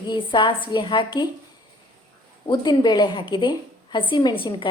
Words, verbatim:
ಈ ಸಾಸಿವೆ ಹಾಕಿ ಉದ್ದಿನ ಬೇಳೆ ಹಾಕಿದೆ, ಹಸಿ ಮೆಣಸಿನಕಾಯಿ